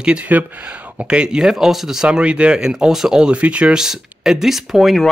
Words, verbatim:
GitHub. Okay, you have also the summary there and also all the features. At this point, right